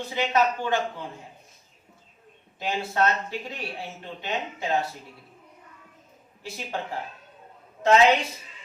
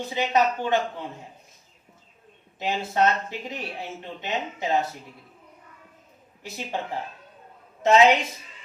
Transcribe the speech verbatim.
दूसरे का पूरक कौन है? टेन सात डिग्री इंटू टेन तिरासी डिग्री। इसी प्रकार तेईस